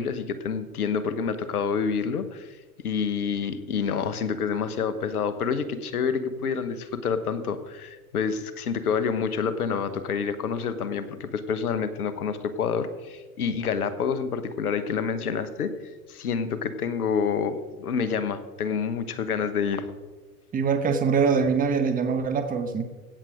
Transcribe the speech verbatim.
así que te entiendo porque me ha tocado vivirlo y, y no, siento que es demasiado pesado, pero oye, qué chévere que pudieran disfrutar tanto, pues siento que valió mucho la pena, me va a tocar ir a conocer también porque pues personalmente no conozco Ecuador y, y Galápagos en particular, ahí que la mencionaste, siento que tengo, me llama, tengo muchas ganas de ir. Igual que el sombrero de mi novia le llamamos Galápagos, ¿no?